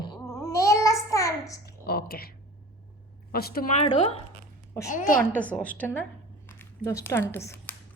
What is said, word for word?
Okay, ಅಷ್ಟು ಮಾಡು, ಅಷ್ಟು ಅಂಟಿಸು, ಅಷ್ಟನ್ನು ಇದಷ್ಟು ಅಂಟಿಸು.